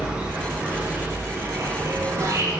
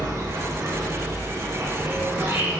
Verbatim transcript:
(no speech)